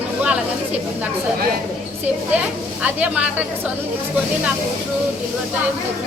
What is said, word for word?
నువ్వు అలాగని చెప్పింది అసలు చెప్తే అదే మాట సొంతం తీసుకొని నా కూతురు డెలివరీ టైం